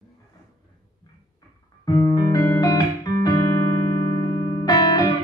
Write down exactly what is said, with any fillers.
(no speech)